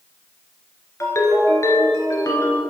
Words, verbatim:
(no speech)